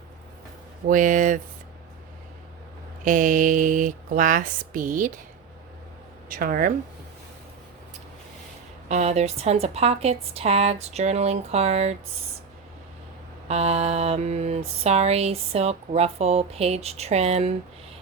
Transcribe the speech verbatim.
with a glass bead charm. Uh, there's tons of pockets, tags, journaling cards, um, sari, silk, ruffle, page trim,